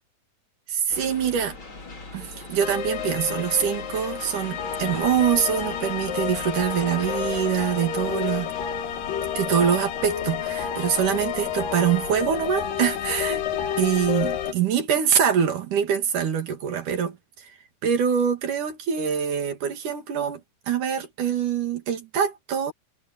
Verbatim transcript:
Sí, mira, yo también pienso, los cinco son hermosos, nos permite disfrutar de la vida, de todos los, de todos los aspectos, pero solamente esto es para un juego nomás. Y, y ni pensarlo, ni pensarlo que ocurra, pero, pero creo que, por ejemplo, a ver, el, el tacto.